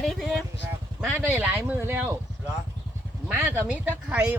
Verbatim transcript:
นี่พี่มาได้หลายมือแล้วเหรอมากับมิตรไข่